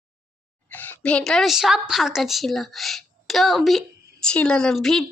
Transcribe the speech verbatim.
ভেতরে সব ফাঁকা ছিল, কেউ ছিল না।